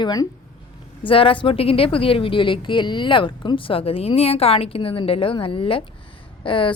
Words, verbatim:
everyone, Zara's Boutique-ന്റെ പുതിയൊരു വീഡിയോയിലേക്ക് എല്ലാവർക്കും സ്വാഗതം. ഇന്ന് ഞാൻ കാണിക്കുന്നതുണ്ടല്ലോ നല്ല